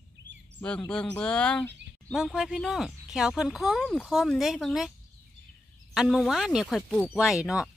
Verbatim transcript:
เบิ่งเบิ่งเบิ่งเบิ่งควายพี่น้องแขวเพิ่นคมคมเด้เบิ่งเด้อันเมื่อวานเนี่ยข่อยปลูกไว้เนาะ